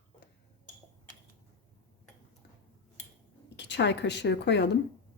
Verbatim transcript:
iki çay kaşığı koyalım.